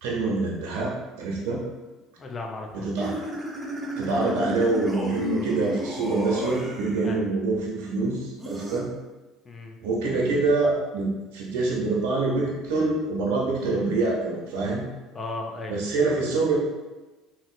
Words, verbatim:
قِمّة من الدهاء، عرفته؟ لأ ما أعرفوش. بتتع بتتعرض عليه فيديو كده في السوق الأسود، بيلقى إنه حلو. الموضوع فيه فلوس، عرفتها؟ إمم. وهو كده كده من في الجيش البريطاني بيقتل ومرات بيقتل أبرياء كمان، فاهم؟ آه أيوه. بس هنا في السوق